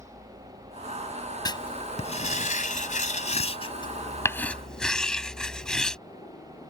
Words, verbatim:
(no speech)